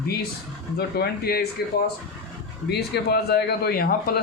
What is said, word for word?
बीस जो ट्वेंटी है इसके पास, बीस के पास जाएगा तो यहाँ प्लस